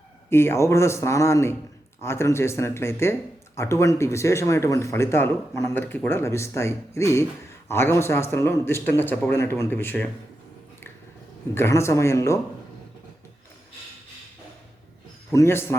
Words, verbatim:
ఈ అవబృధ స్నానాన్ని ఆచరణ చేసినట్లయితే అటువంటి విశేషమైనటువంటి ఫలితాలు మనందరికీ కూడా లభిస్తాయి. ఇది ఆగమశాస్త్రంలో నిర్దిష్టంగా చెప్పబడినటువంటి విషయం. గ్రహణ సమయంలో పుణ్యస్నానం